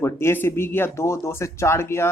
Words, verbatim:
और ए से बी गया, दो, दो से चार गया,